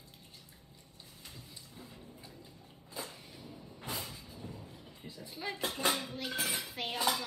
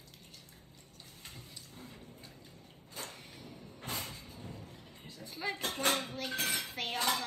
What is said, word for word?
Just like one of like fails